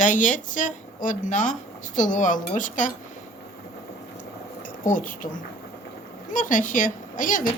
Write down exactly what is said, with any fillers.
дається одна столова ложка оцту. Можна ще, а я